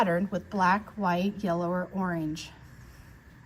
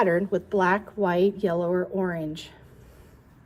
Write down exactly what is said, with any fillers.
pattern with black, white, yellow, or orange.